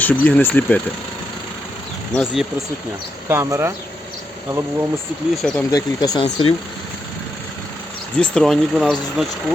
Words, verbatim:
щоб їх не сліпити. У нас є присутня камера на лобовому стеклі, ще там декілька сенсорів. Дістронік у нас в значку.